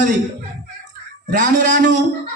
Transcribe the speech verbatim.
రాను రాను